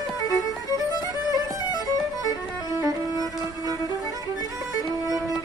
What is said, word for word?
(no speech)